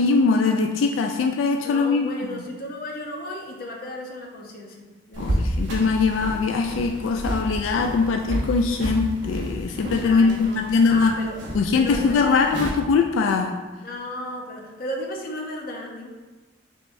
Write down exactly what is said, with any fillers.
mismo desde chica, siempre has hecho lo mismo. Bueno, si tú no vas, yo no voy y te va a quedar eso en la conciencia. Siempre me ha llevado a viajes y cosas obligadas a compartir con gente. Siempre termino compartiendo más pero, con gente súper rara por tu culpa. No, pero, pero dime si no es verdad.